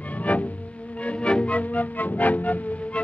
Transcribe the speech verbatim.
(no speech)